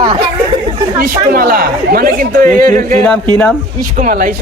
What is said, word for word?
ইস্কমালা মানে কিন্তু কি নাম কি নাম ইস্কমালা